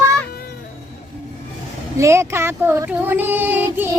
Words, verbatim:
लेखा कोटुनी